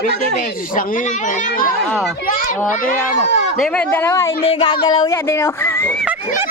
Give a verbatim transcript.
fifty pesos lang yun. Oo. Oh, tingnan mo. Di ba, dalawa, hindi gagalaw yan. Di